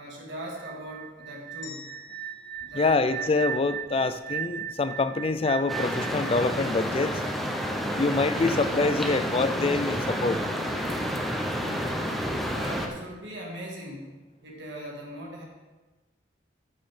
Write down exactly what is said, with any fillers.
I should ask about that too. Yeah, The it's a worth asking. Some companies have a professional development budgets. You might be surprised at what they'll support. that should be amazing. It uh, the mod